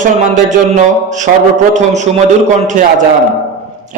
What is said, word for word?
মুসলমানদের জন্য সর্বপ্রথম সুমধুর কণ্ঠে আজান।